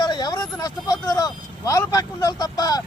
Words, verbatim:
ఎవరైతే నష్టపోతున్నారో వాళ్ళ పక్కన ఉండాలి తప్ప